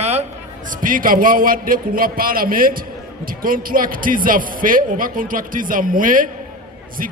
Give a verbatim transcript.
Speaker bwawadde ku lwa Parliament nti contract zaffe oba contract zammwe